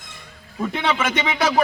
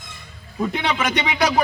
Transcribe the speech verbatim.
పుట్టిన ప్రతి బిడ్డ